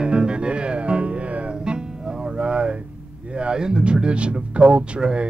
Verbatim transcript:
Yeah, yeah. All right. Yeah, in the tradition of Coltrane.